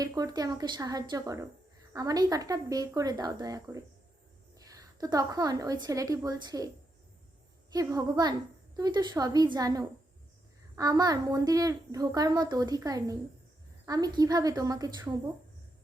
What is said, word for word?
বের করতে আমাকে সাহায্য করো, আমার এই কাঁটাটা বের করে দাও দয়া করে। তো তখন ওই ছেলেটি বলছে, হে ভগবান, তুমি তো সবই জানো, আমার মন্দিরে ঢোকার মতো অধিকার নেই, আমি কিভাবে তোমাকে ছোঁবো?